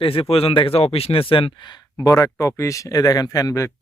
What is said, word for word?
AC প্রয়োজন, দেখা যায় অফিস নিয়েছেন, বড় একটা অফিস, এই দেখেন ফ্যান ব্লেড